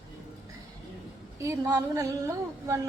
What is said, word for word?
ఈ నాలుగు నెలల్లో వాళ్ళు